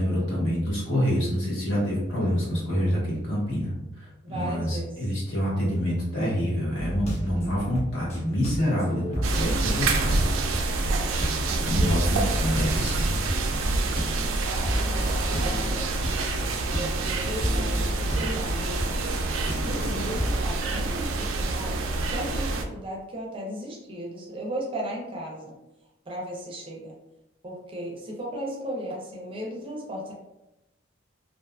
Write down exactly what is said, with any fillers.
lembro também dos Correios. Não sei se já teve problemas com os Correios daqui de Campina, Várias mas vezes. eles têm um atendimento terrível. É uma, uma má vontade miserável de trabalhar com eles. Eu não gosto muito deles. Tanta dificuldade que eu até desisti. Eu disse, eu vou esperar em casa para ver se chega. Porque se for para escolher assim, o meio de transporte